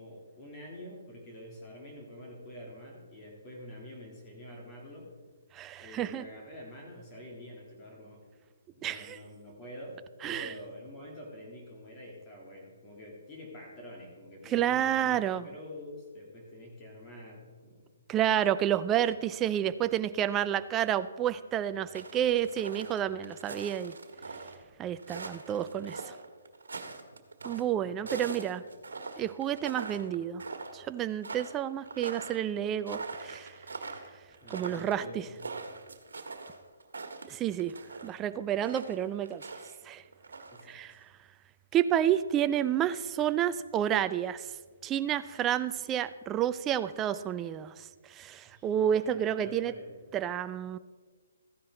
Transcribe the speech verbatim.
como un año porque lo desarmé y nunca más lo pude armar. Y después un amigo me enseñó a armarlo. Y lo agarré de mano. O sea, hoy en día no, no, armo, no, no, no puedo. Pero en un momento aprendí cómo era y estaba bueno. Como que tiene patrones. Como que primero tenés que armar Claro, la cruz, después tenés que armar. claro, que los vértices y después tenés que armar la cara opuesta de no sé qué. Sí, mi hijo también lo sabía y ahí estaban todos con eso. Bueno, pero mira, el juguete más vendido. Yo pen- pensaba más que iba a ser el Lego, como los No, no. Rastis. Sí, sí, vas recuperando, pero no me canses. ¿Qué país tiene más zonas horarias? ¿China, Francia, Rusia o Estados Unidos? Uh, esto creo que tiene Estados Unidos. trampa.